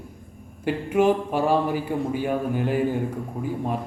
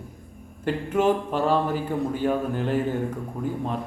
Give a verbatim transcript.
பெற்றோர் பராமரிக்க முடியாத நிலையில் இருக்கக்கூடிய மாற்று